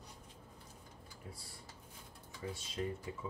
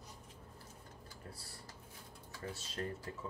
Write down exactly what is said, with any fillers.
Let's press shape the color.